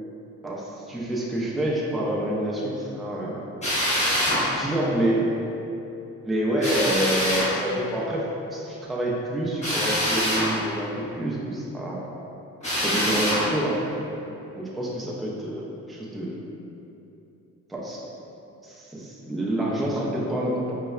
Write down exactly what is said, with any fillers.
Alors si tu fais ce que je fais, je crois la rémunération qui sera, heu, suffisante, mais mais ouais, heu, ça dépend. Après, f si tu travailles plus, tu pourras te payer un peu plus, donc ce sera ça dépend un peu, hein. Donc je pense que ça peut être, heu, quelque chose de enfin, c c l'argent sera peut-être pas un montant.